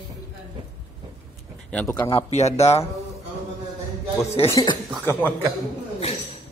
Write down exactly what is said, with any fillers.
Yang tukang api ada, bosnya tukang makan.